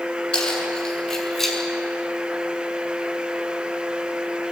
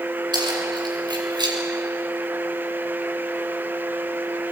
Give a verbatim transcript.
(no speech)